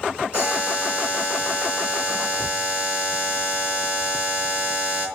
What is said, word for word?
(no speech)